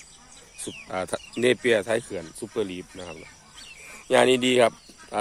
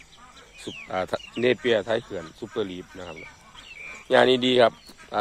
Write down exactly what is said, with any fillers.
เนเปียท้ายเขื่อนซุปเปอร์ลีฟนะครับยานี้ดีครับ